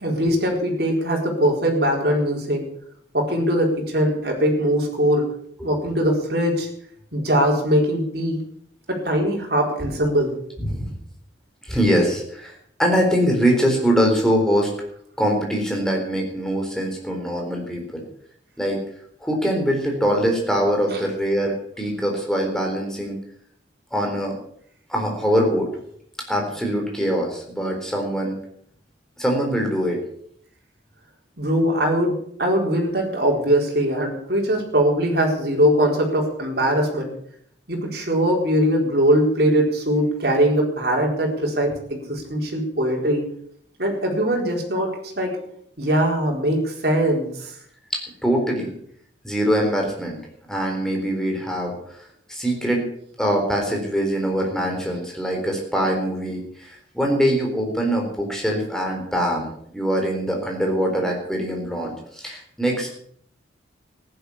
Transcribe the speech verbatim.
Every step we take has the perfect background music. Walking to the kitchen, epic moose score. Walking to the fridge, jazz making tea. A tiny harp ensemble. Yes, and I think riches would also host competition that make no sense to normal people. Like who can build the tallest tower of the rare teacups while balancing on a, a hoverboard? Absolute chaos, but someone someone will do it. Bro, I would I would win that obviously, and Riches probably has zero concept of embarrassment. You could show up wearing a gold-plated suit, carrying a parrot that recites existential poetry, and everyone just nods like, yeah, makes sense. Totally zero embarrassment, and maybe we'd have secret uh, passageways in our mansions like a spy movie. One day you open a bookshelf and bam, you are in the underwater aquarium lounge. Next